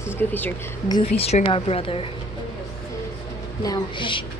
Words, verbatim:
This is Goofy String. Goofy String, our brother. Now, shh.